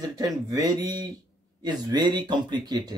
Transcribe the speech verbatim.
written very is very complicated.